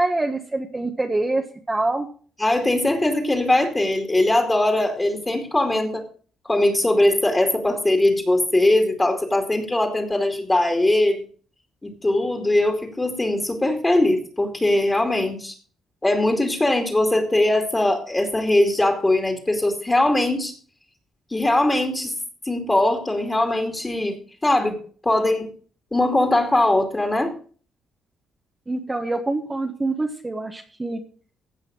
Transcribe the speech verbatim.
ele se ele tem interesse e tal. Ah, eu tenho certeza que ele vai ter. Ele, ele adora, ele sempre comenta comigo sobre essa, essa parceria de vocês e tal, que você tá sempre lá tentando ajudar ele e tudo, e eu fico assim, super feliz, porque realmente é muito diferente você ter essa, essa rede de apoio, né, de pessoas realmente, que realmente se importam e realmente, sabe, podem uma contar com a outra, né? Então, e eu concordo com você, eu acho que